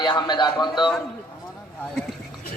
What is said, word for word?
Ahmed আটবন্ধ